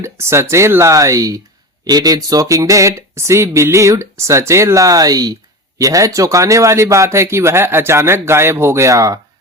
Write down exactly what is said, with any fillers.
such a lie. It is shocking that she believed such a lie. यह चौंकाने वाली बात है कि वह अचानक गायब हो गया.